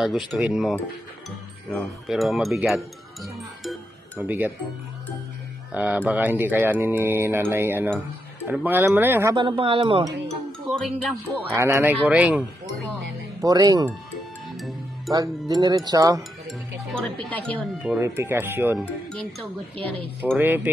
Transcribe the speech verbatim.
gustuhin mo, no? Pero mabigat, mabigat. Uh, baka hindi kayanin ni nanay, ano. Ano pangalan mo na yan? Haba ng pangalan mo? Kuring lang po. Ah, nanay Kuring. Puring. Pag diniritso? Purifikasyon. Purifikasyon. Ginto Gutierrez. Purifikasyon.